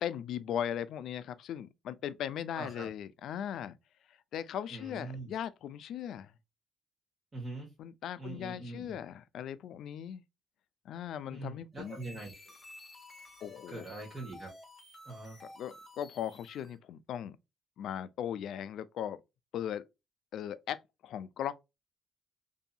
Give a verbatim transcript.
เต้น B-boy อะไรพวกนี้นะครับ ซึ่งมันเป็นไปไม่ไดอ้า คเรับ ลย อา แต่เขาอืเชื่อ ญม าติผมเชื่อ อือฮึ คุณตาอืคุณยายเชอ ื่อ ๆ ๆ อะไรพวกนี้ อา มัอืม นทำให้แลผ้วม ทำยังไง? โอ้โฮ เกิดอะไรขึ้นอีกครับ? อะฮะ ก็ ก็ ก็พอเขาเชื่อนี่ผมต้องมาโต้แย้ง แล้วก็เปิด เอ่อ แอปของ Grok